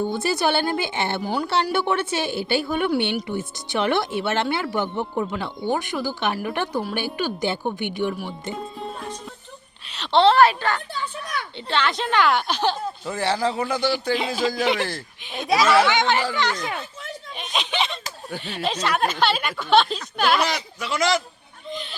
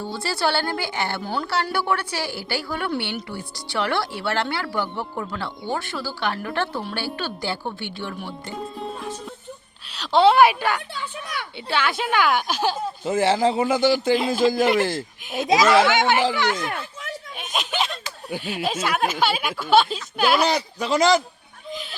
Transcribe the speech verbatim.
রোজে জলা নেবে এমন কাণ্ড করেছে, এটাই হলো মেন টুইস্ট। চলো এবার আমি আর বক বক করবো না, ওর শুধু কাণ্ডটা তোমরা একটু দেখো ভিডিওর মধ্যে। ও এটা এটা আসে না, তোর অ্যানাকোন্ডা তো ট্রেনে চলে যাবে। এই সাদা পারে না করিস না জগন্নাথ।